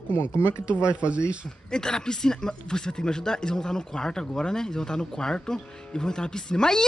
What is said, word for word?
Mano, como é que tu vai fazer isso? Entrar na piscina. Você vai ter que me ajudar? Eles vão estar no quarto agora, né? Eles vão estar no quarto e vão entrar na piscina. Mas